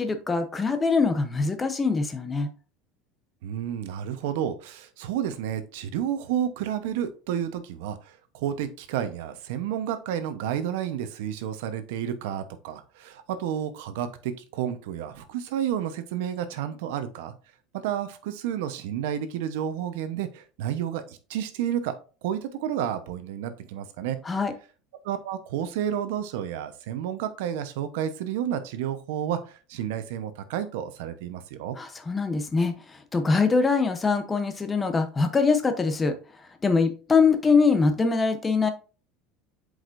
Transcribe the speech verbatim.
いるか比べるのが難しいんですよね。うーん、なるほど。そうですね。治療法を比べるというときは、公的機関や専門学会のガイドラインで推奨されているかとか、あと科学的根拠や副作用の説明がちゃんとあるか、また複数の信頼できる情報源で内容が一致しているか、こういったところがポイントになってきますかね。はい。また厚生労働省や専門学会が紹介するような治療法は信頼性も高いとされていますよ。あ、そうなんですね。とガイドラインを参考にするのが分かりやすかったです。でも一般向けにまとめられていない